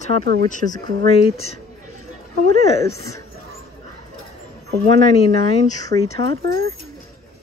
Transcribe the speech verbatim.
topper, which is great. Oh, it is a one ninety-nine tree topper.